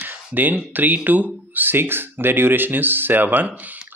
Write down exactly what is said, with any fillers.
Then three to six, the duration is seven.